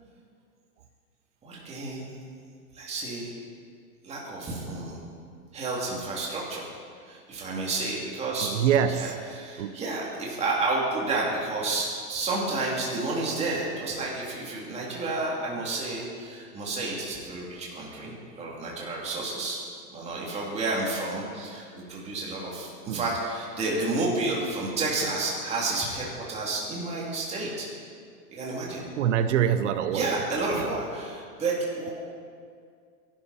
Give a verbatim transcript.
What again? Let's say lack of um, health infrastructure, if I may say, because Yes. yeah, if I, I would put that because sometimes the money is there. Just like if, if you, Nigeria, I must say, I must say it is a very rich country, a lot of natural resources. But not if I- where I'm from, we produce a lot of. In fact, the, the Mobile from Texas has its headquarters in my state. You can imagine. Well, Nigeria has a lot of oil. Yeah, a lot of. But